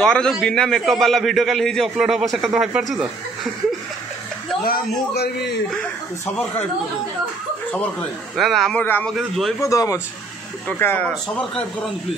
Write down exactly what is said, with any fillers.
तोर जो बिना मेकअप वाला वीडियो कल हे जे अपलोड होबो सेटा तो भाई परछु तो ना मु करबी सबर क्राइब सबर क्राइब ना ना हमर हम के जोइबो दम अछि टका सबर क्राइब करन प्लीज।